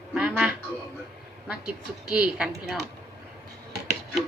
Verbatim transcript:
มามามากินสุกี้กันพี่น้อง